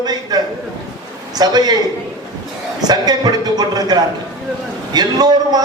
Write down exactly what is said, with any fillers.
சபையை சங்கைப்படுத்திக் கொண்டிருக்கிறார்கள் எல்லோரும்